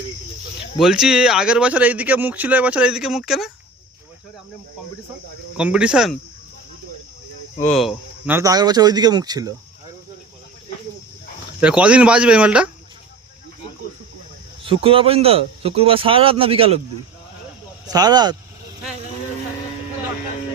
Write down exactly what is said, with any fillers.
বলছি আগের বছর এইদিকে মুখ ছিল, এবছর এইদিকে মুখ কেন? কম্পিটিশন? ও না, তো আগের বছর ওইদিকে মুখ ছিল। কদিন বাজবে এই মালটা? শুক্রবার পর্যন্ত? শুক্রবার সারা রাত না বিকাল অব্দি? সারা রাত?